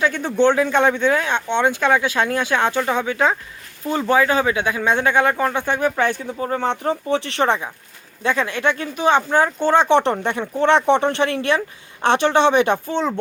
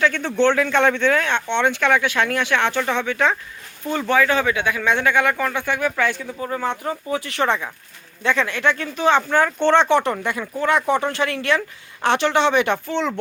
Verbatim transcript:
এটা কিন্তু golden colour ভিতরে অরেঞ্জ কালার একটা শাইনিং আসে, আঁচলটা হবে এটা, ফুল বডিটা হবে এটা। দেখেন ম্যাজেন্টা কালার কন্ট্রাস্ট থাকবে, প্রাইস কিন্তু পড়বে মাত্র পঁচিশশো টাকা। দেখেন এটা কিন্তু আপনার কোরা কটন, দেখেন কোরা কটন শাড়ি ইন্ডিয়ান, আঁচলটা হবে এটা ফুল